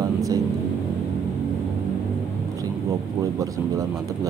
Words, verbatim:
Lansing ring dua puluh lebar sembilan, mantap.